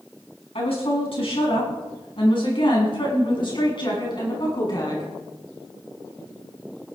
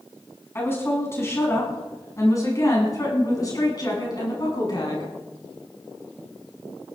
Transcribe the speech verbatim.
I was told to shut up and was again threatened with a straitjacket and a buckle gag.